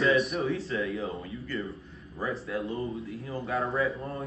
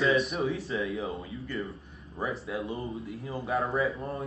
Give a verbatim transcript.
said too. He said, "Yo, when you give Rex that little, he don't got a rack long.